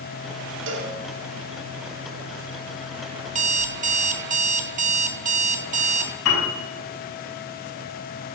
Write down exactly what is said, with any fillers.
(no speech)